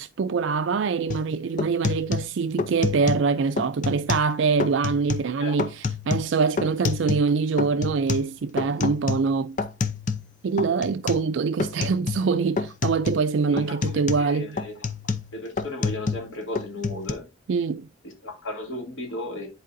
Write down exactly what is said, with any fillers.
spopolava e rimane- rimaneva nelle classifiche per, che ne so, tutta l'estate, due anni, tre anni. Adesso escono canzoni ogni giorno e si perde un po', no, il, il conto di queste canzoni. A volte poi sembrano anche tutte uguali. Le, le persone vogliono sempre cose nuove, Mm. si stancano subito e